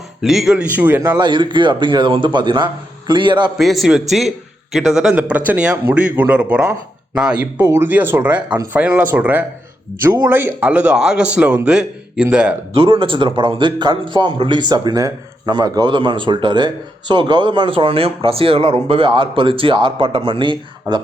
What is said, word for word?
Legal issue என்னெல்லாம் இருக்குது அப்படிங்கிறத வந்து பார்த்திங்கன்னா கிளியராக பேசி வச்சு கிட்டத்தட்ட இந்த பிரச்சனையை முடிவுக்கு கொண்டு வர போகிறோம். நான் இப்போ உறுதியாக சொல்கிறேன் அண்ட் ஃபைனலாக சொல்கிறேன், ஜூலை அல்லது ஆகஸ்ட்டில் வந்து இந்த துருவ நட்சத்திர படம் வந்து கன்ஃபார்ம் ரிலீஸ் அப்படின்னு நம்ம கௌதம் மேனன் சொல்லிட்டாரு. ஸோ கௌதம் மேனன் சொன்னோன்னையும் ரசிகர்கள்லாம் ரொம்பவே ஆர்ப்பரித்து ஆர்ப்பாட்டம் பண்ணி அந்த